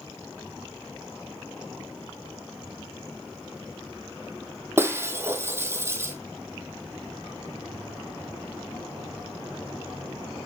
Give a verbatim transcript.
(no speech)